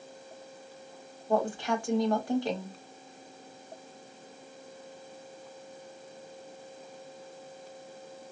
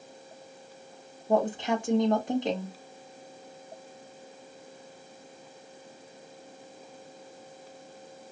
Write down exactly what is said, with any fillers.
What was Captain Nemo thinking?